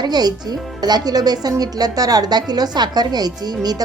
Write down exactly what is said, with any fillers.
घ्यायची. अर्धा किलो बेसन घेतलं तर अर्धा किलो साखर घ्यायची. मी तर